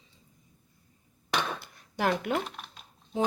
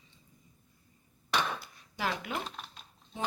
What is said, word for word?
దాంట్లో